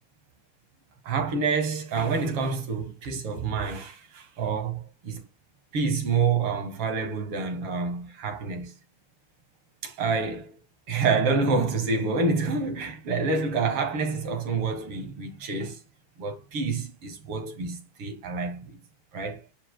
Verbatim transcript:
Happiness, uh, when it comes to peace of mind, or is peace more um, valuable than um, happiness? I I don't know what to say, but when it comes, like, let's look at happiness is often what we we chase, but peace is what we stay alive with, right?